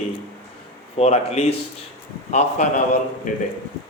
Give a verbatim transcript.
for at least half an hour a day.